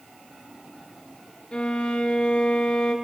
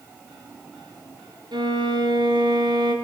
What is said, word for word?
(no speech)